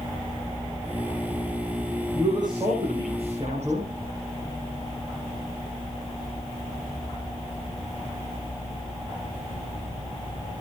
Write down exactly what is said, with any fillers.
You have assaulted me, scoundrel.